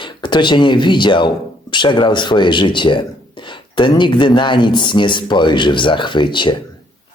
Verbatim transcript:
Kto Cię nie widział, przegrał swoje życie. Ten nigdy na nic nie spojrzy w zachwycie.